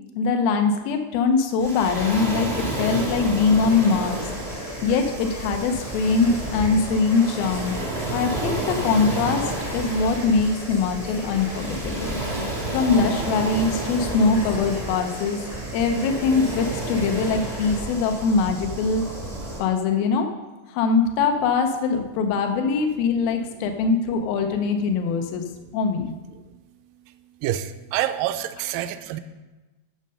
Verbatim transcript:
The landscape turned so barren, like it felt like being on Mars. Yet it had a strange and serene charm. I think the contrast is what makes Himachal unforgettable. From lush valleys to snow covered passes, everything fits together like pieces of a magical puzzle, you know. Hampta Pass will probably feel like stepping through alternate universes for me. Yes, I am also excited for the